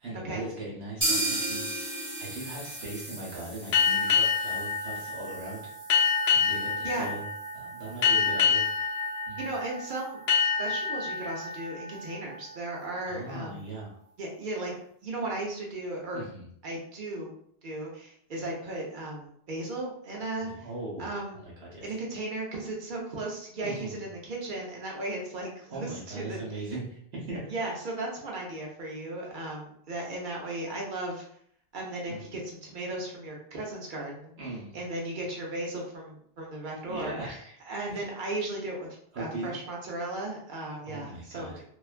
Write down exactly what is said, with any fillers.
And the weather's getting nice, so I'm thinking I do have space in my garden. I can maybe put flower pots all around and dig up the Yeah. soil. Um, that might be a good idea. You know, and some vegetables you could also do in containers. There are, Ah, um, yeah. yeah, yeah, like, you know what I used to do, or Mhm. I do do, is I put um, basil in a Y oh, oh um, my god, in a yes. container because it's so close. Yeah, I use it Mhm. in the kitchen, and that way it's like Oh my close god, to that's the. amazing. Yeah. Yeah, so that's one idea for you. Um, that in that way, I love. And then if you Mhm. get some tomatoes from your cousin's garden, Mm. and then you get your basil from from the back door, Yeah. and then I usually do it with Oh, uh, do you? fresh mozzarella. Uh, Oh yeah, my so god.